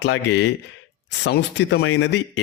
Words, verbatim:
అట్లాగే సంస్థితమైనది